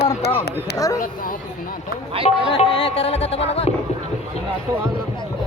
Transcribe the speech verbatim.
काम